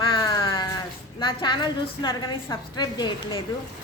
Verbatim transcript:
నా ఛానల్ చూస్తున్నారు కానీ సబ్స్క్రైబ్ చేయట్లేదు.